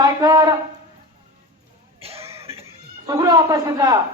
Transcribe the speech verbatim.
Naikar सुगुरू ऑपोजिटला